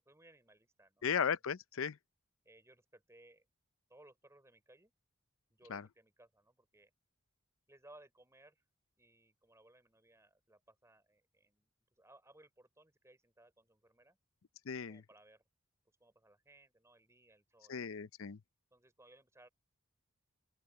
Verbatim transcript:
soy muy animalista, ¿no? Sí, a ver, pues, sí. Eh, yo rescaté todos los perros de mi calle, yo los Claro. metí a mi casa, ¿no? Porque les daba de comer y como la abuela de mi novia se la pasa eh, en, pues a- abre el portón y se queda ahí sentada con su enfermera, como Sí, para ver, pues cómo pasa la gente, ¿no? El día, el sol. sí, sí. Entonces, cuando yo le empecé a dar